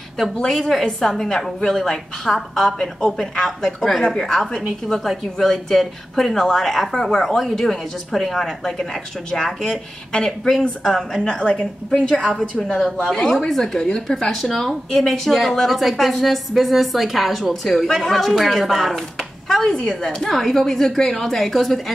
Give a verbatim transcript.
The blazer is something that will really like pop up and open out, like open right. up your outfit, make you look like you really did put in a lot of effort, where all you're doing is just putting on it like an extra jacket, and it brings um an, like an, brings your outfit to another level. Yeah, you always look good. You look professional. It makes you yeah, look a little. It's like business, business like casual too. But how what you wear on the bottom. This? How easy is this? No, you've always looked great all day. It goes with